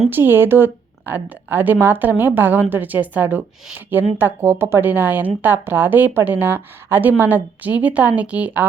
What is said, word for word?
మంచి ఏదో అది మాత్రమే భగవంతుడు చేస్తాడు. ఎంత కోపపడినా ఎంత ప్రాధేయపడినా అది మన జీవితానికి